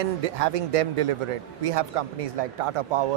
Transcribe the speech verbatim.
and having them deliver it. We have companies like Tata Power,